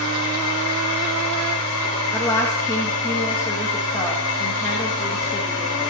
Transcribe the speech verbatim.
At last came the funeral service itself, and candles were distributed.